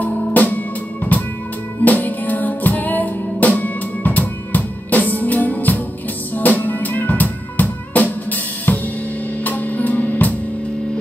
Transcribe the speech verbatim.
(no speech)